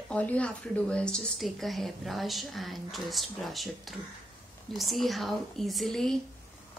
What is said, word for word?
All you have to do is just take a hairbrush and just brush it through. You see how easily